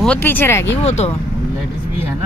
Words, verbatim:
बहुत पीछे रह गई वो तो। लेडीज भी है ना।